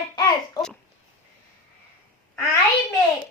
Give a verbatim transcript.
S. I make